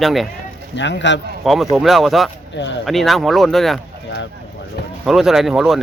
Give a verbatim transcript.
ยังเนี่ยยังครับพอผสมแล้ววะเถอะอันนี้น้ำหัวโล้นด้วยเนี่ยหัวโล้นเท่าไหร่นี่หัวโล้น